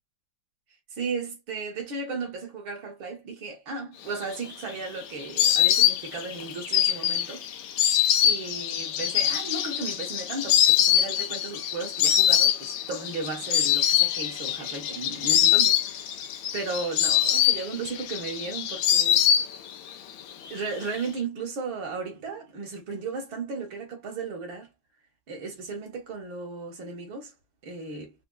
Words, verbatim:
Sí, este, de hecho yo cuando empecé a jugar Half-Life dije, ah, o sea, sí sabía lo que había significado en la industria en su momento. Y pensé, ah, no creo que me impresione tanto, porque pues al final de cuentas los juegos que ya he jugado, pues toman de base de lo que sea que hizo Half-Life en, en ese entonces. Pero no, sería un hocico que me dieron, porque re- realmente incluso ahorita me sorprendió bastante lo que era capaz de lograr, eh, especialmente con los enemigos. Eh,